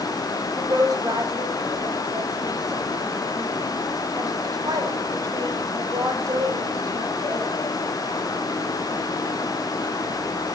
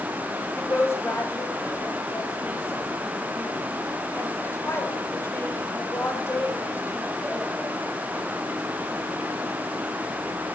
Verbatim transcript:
goes gradually and gets mixed up. And it's a twilight between a broad day and a dim day.